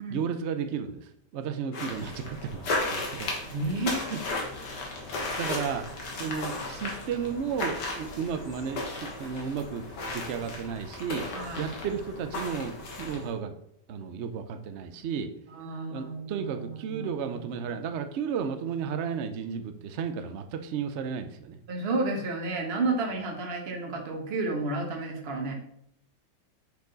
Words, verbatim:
行列ができるんです。私の近所に間違ってます。だからそのシステムもうまく真似うまく出来上がってないし、やってる人たちのノウハウがあのよく分かってないし、とにかく給料がまともに払えない。だから給料がまともに払えない人事部って社員から全く信用されないんですよね。そうですよね。何のために働いてるのかってお給料もらうためですからね。